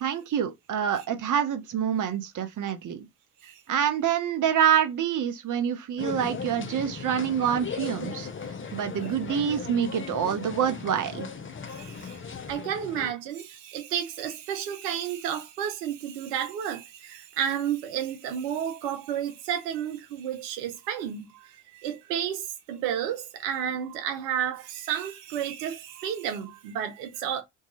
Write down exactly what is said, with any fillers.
Thank you. Uh, it has its moments, definitely. And then there are days when you feel like you're just running on fumes, but the good days make it all the worthwhile. I can imagine it takes a special kind of person to do that work. I'm in the more corporate setting, which is fine. It pays the bills and I have some creative freedom, but it's all